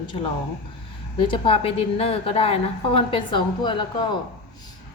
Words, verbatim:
ฉลองหรือจะพาไปดินเนอร์ก็ได้นะเพราะมันเป็นสองถ้วยแล้วก็